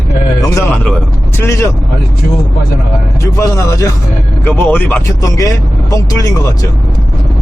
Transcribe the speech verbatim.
네, 영상 만들어가요. 틀리죠? 아니 쭉 빠져나가네. 쭉 빠져나가죠? 네. 그러니까 뭐 어디 막혔던 게 뻥 뚫린 것 같죠?